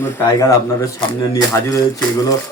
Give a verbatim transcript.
Tiger আপনাদের সামনে নিয়ে হাজির হয়েছে। এগুলো